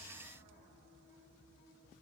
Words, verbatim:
(no speech)